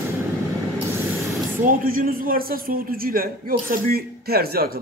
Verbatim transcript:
Soğutucunuz varsa soğutucuyla, yoksa bir terzi arkadaşlar.